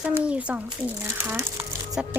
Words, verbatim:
จะมีอยู่สองสีนะคะจะเป็น